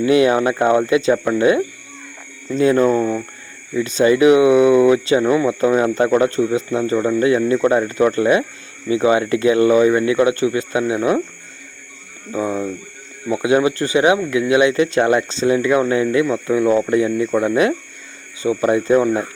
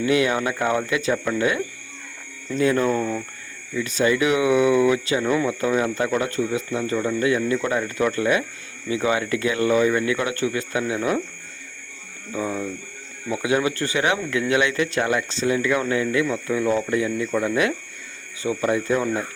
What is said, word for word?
అన్నీ ఏమన్నా కావాలితే చెప్పండి. నేను ఇటు సైడు వచ్చాను, మొత్తం అంతా కూడా చూపిస్తున్నాను చూడండి. ఇవన్నీ కూడా అరటి తోటలే, మీకు అరటి గెల్లో ఇవన్నీ కూడా చూపిస్తాను నేను. మొక్కజొన్న చూసారా, గింజలు అయితే చాలా ఎక్సలెంట్గా ఉన్నాయండి. మొత్తం లోపల ఇవన్నీ కూడా సూపర్ అయితే ఉన్నాయి.